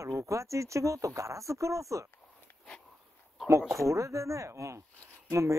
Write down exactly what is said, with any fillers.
ろくはちいちごとガラスクロス。もうこれでね、うん。もう